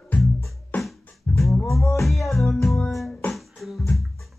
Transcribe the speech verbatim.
cómo moría lo nuestro.